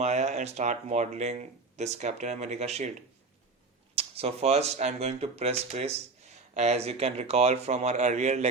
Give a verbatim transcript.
Maya and start modeling this Captain America shield. So first I'm going to press space. As you can recall from our earlier lecture,